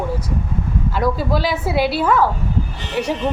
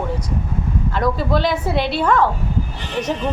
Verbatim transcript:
পড়েছে আর ওকে বলে আসছে রেডি হও, এসে ঘুম